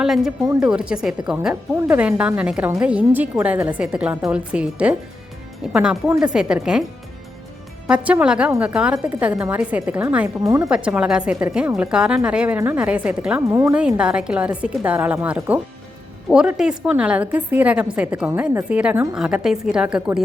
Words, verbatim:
நாலஞ்சு பூண்டு உரித்து சேர்த்துக்கோங்க. பூண்டு வேண்டான்னு நினைக்கிறவங்க இஞ்சி கூட இதில் சேர்த்துக்கலாம் தோல் சீவிட்டு. இப்போ நான் பூண்டு சேர்த்துருக்கேன். பச்சை மிளகா உங்கள் காரத்துக்கு தகுந்த மாதிரி சேர்த்துக்கலாம். நான் இப்போ மூணு பச்சை மிளகா சேர்த்துருக்கேன். உங்களுக்கு காரம் நிறைய வேணும்னா நிறைய சேர்த்துக்கலாம். மூணு இந்த அரை கிலோ அரிசிக்கு தாராளமாக இருக்கும். ஒரு டீஸ்பூன் அளவுக்கு சீரகம் சேர்த்துக்கோங்க. இந்த சீரகம் அகத்தை சீராக்கக்கூடிய